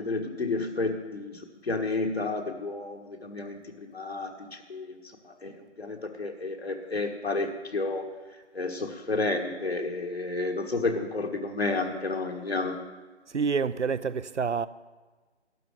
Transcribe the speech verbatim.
vedere tutti gli effetti sul pianeta dell'uomo, dei cambiamenti climatici, insomma è un pianeta che è, è, è parecchio eh, sofferente, e non so se concordi con me anche, no, Emiliano? Sì, è un pianeta che sta